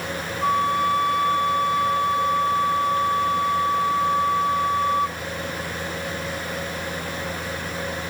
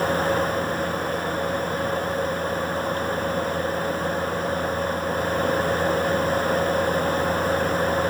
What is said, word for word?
(no speech)